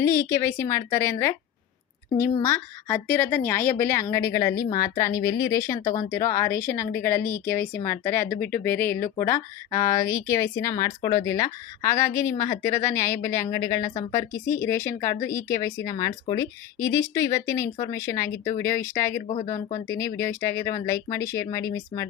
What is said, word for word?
ಇಲ್ಲಿ E K Y C ಮಾಡ್ತಾರೆ ಅಂದರೆ ನಿಮ್ಮ ಹತ್ತಿರದ ನ್ಯಾಯಬೆಲೆ ಅಂಗಡಿಗಳಲ್ಲಿ ಮಾತ್ರ. ನೀವು ಎಲ್ಲಿ ರೇಷನ್ ತೊಗೊತೀರೋ ಆ ರೇಷನ್ ಅಂಗಡಿಗಳಲ್ಲಿ ಇ ಕೆ ವೈ ಸಿ ಮಾಡ್ತಾರೆ. ಅದು ಬಿಟ್ಟು ಬೇರೆ ಎಲ್ಲೂ ಕೂಡ ಇ ಕೆ ವೈ ಸಿನ ಮಾಡಿಸ್ಕೊಳ್ಳೋದಿಲ್ಲ. ಹಾಗಾಗಿ ನಿಮ್ಮ ಹತ್ತಿರದ ನ್ಯಾಯಬೆಲೆ ಅಂಗಡಿಗಳನ್ನ ಸಂಪರ್ಕಿಸಿ ರೇಷನ್ ಕಾರ್ಡ್ದು ಇ ಕೆ ವೈ ಸಿನ ಮಾಡಿಸ್ಕೊಳ್ಳಿ. ಇದಿಷ್ಟು ಇವತ್ತಿನ ಇನ್ಫಾರ್ಮೇಷನ್ ಆಗಿತ್ತು. ವಿಡಿಯೋ ಇಷ್ಟ ಆಗಿರಬಹುದು ಅಂದ್ಕೊತೀನಿ. ವಿಡಿಯೋ ಇಷ್ಟ ಆಗಿದ್ರೆ ಒಂದು ಲೈಕ್ ಮಾಡಿ, ಶೇರ್ ಮಾಡಿ, ಮಿಸ್ ಮಾಡಿ